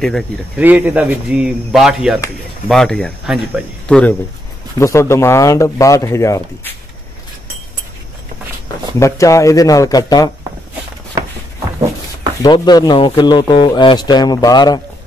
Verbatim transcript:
ਇਹਦਾ ਕੀ ਰੱਖਿਆ ਰੇਟ? ਇਹਦਾ ਵੀਰ ਜੀ ਬਾਹਠ ਹਜ਼ਾਰ ਰੁਪਏ। ਬਾਹਠ ਹਜ਼ਾਰ? ਹਾਂਜੀ ਭਾਜੀ। ਤੋਰੇ ਬਈ ਦੋਸਤੋ ਡਿਮਾਂਡ ਬਾਹਠ ਹਜ਼ਾਰ ਦੀ। ਬੱਚਾ ਇਹਦੇ ਨਾਲ ਕੱਟਾ, ਦੁੱਧ नौ किलो तो इस टाइम बाहर है।